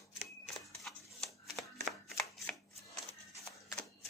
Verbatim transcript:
(no speech)